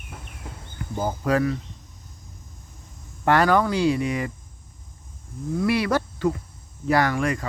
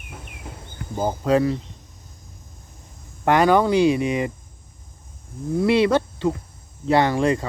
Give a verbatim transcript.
บอกเพิ่นปลาน้องนี่นี่มีเบิดทุกอย่างเลยครับ